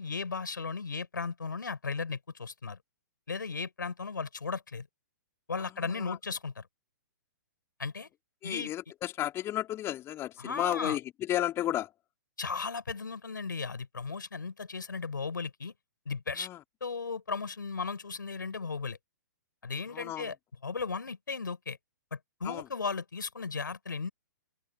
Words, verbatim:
ఏ భాషలోని, ఏ ప్రాంతంలోని ఆ ట్రైలర్‌ని ఎక్కువ చూస్తున్నారు. లేదా ఏ ప్రాంతంలో వాళ్ళు చూడట్లేదు. వాళ్ళక్కడ అన్నీ ఆహా! నోట్ చేసుకుంటారు. అంటే ఓకే. ఈ ఇదేదో ఈ పెద్ద స్ట్రాటజీ ఉన్నట్టుంది కదా! నిజంగా. సినిమా ఒక ఆ! హిట్ చేయాలంటే గూడా. చాలా పెద్దదుంటుందండి. అది ప్రమోషన్ ఎంత చేశారంటే 'బాహుబలికి' ది ఆ! బెస్టు ప్రమోషన్ మనం చూసిందేంటంటే 'బాహుబలే'. అదేంటంటే అవునవును. 'బాహుబలి వన్' హిట్ అయింది ఓకే. బట్ అవును. టూకి వాళ్ళు తీసుకున్న జాగ్రత్తలు ఎన్